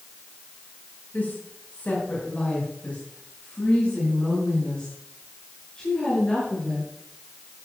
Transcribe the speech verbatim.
This separate life, this freezing loneliness, she had enough of it.